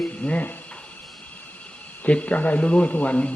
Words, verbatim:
เนี่ยจิตอะไรรู้ๆทุกวันนี้